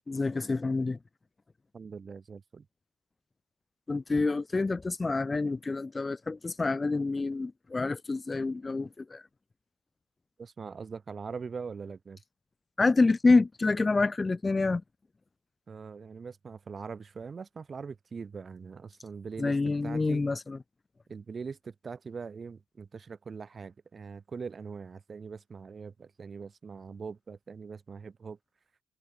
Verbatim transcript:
ازيك يا سيف عامل ايه؟ الحمد لله زي الفل. كنت قلت لي انت بتسمع اغاني وكده، انت بتحب تسمع اغاني لمين وعرفته ازاي والجو كده يعني؟ بسمع قصدك على العربي بقى ولا الأجنبي؟ عادي الاتنين، كده كده معاك في الاتنين يعني. آه يعني بسمع في العربي شوية، بسمع في العربي كتير بقى، يعني أصلا البلاي ليست زي بتاعتي. مين مثلا؟ البلاي ليست بتاعتي بقى إيه، منتشرة كل حاجة، يعني كل الأنواع، هتلاقيني بسمع راب، هتلاقيني بسمع بوب، هتلاقيني بسمع هيب هوب.